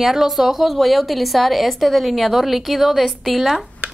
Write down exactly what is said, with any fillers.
Para delinear los ojos voy a utilizar este delineador líquido de Stila.